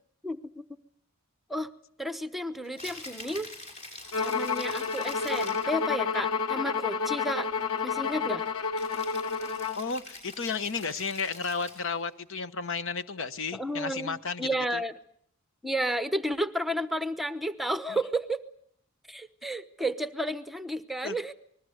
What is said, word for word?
Oh, terus itu yang dulu itu yang booming zamannya aku S M P apa ya, Kak? Tamagotchi, Kak. Masih ingat nggak? Oh, itu yang ini nggak sih yang kayak ngerawat-ngerawat itu yang permainan itu nggak sih? Yang ngasih Oh, makan iya, gitu-gitu? iya, itu dulu permainan paling canggih tahu. Gadget paling canggih kan?